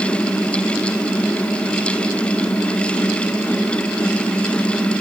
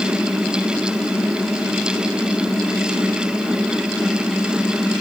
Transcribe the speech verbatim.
(no speech)